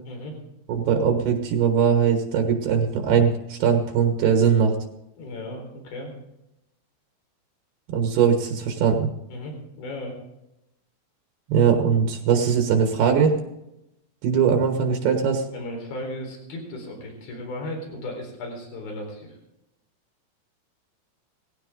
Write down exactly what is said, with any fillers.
Und bei objektiver Wahrheit, da gibt es eigentlich nur einen Standpunkt, der Sinn macht. Ja, okay. Also so habe ich das jetzt verstanden. Mhm. Ja, ja. Ja, und was ist jetzt eine Frage, die du am Anfang gestellt hast? Ja, meine Frage ist, gibt es objektive Wahrheit oder ist alles nur relativ?